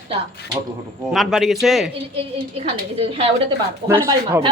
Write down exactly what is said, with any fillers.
হটো হটো nut বাড়ি গেছে এখানে এই যে হ্যাঁ ওটাতে বার ওখানে বাড়ি মার